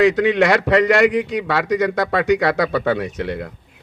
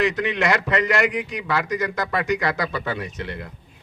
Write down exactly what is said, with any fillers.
इतनी लहर फैल जाएगी कि भारतीय जनता पार्टी का आता पता नहीं चलेगा।